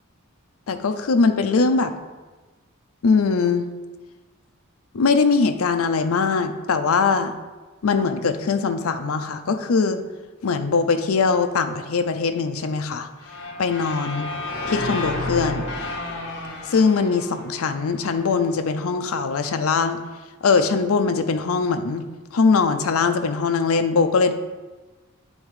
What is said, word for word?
แต่ก็คือมันเป็นเรื่องแบบอืมไม่ได้มีเหตุการณ์อะไรมากแต่ว่ามันเหมือนเกิดขึ้นซ้ำๆอะค่ะก็คือเหมือนโบไปเที่ยวต่างประเทศประเทศหนึ่งใช่ไหมคะไปนอนที่คอนโดเพื่อนซึ่งมันมีสองชั้นชั้นบนจะเป็นห้องเขาและชั้นล่างเออชั้นบนมันจะเป็นห้องเหมือนห้องนอนชั้นล่างจะเป็นห้องนั่งเล่นโบก็เลย